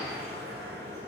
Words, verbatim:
(no speech)